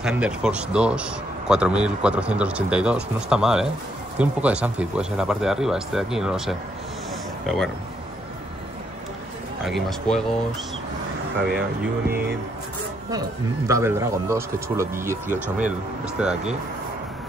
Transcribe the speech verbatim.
Thunder Force dos, cuatro mil cuatrocientos ochenta y dos, no está mal, ¿eh? Tiene un poco de Sunfit, puede ser la parte de arriba, este de aquí, no lo sé. Pero bueno. Aquí más juegos. Rabia Unit. Bueno, Double Dragon dos, que chulo, dieciocho mil. Este de aquí.